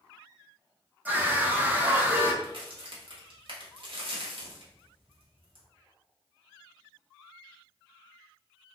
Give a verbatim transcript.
(no speech)